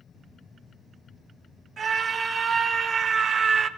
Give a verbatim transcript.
(no speech)